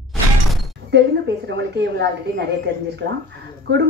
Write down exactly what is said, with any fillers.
தெலுங்கு பேசுகிறவங்களுக்கு இவங்க ஆல்ரெடி நிறைய தெரிஞ்சிருக்கலாம். குடும்ப